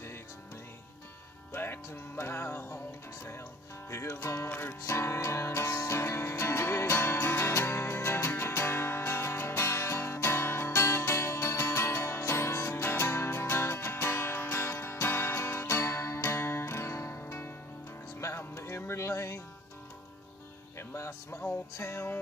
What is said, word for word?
takes me back to my hometown, Hibbler, Tennessee. Cause my memory lane and my small town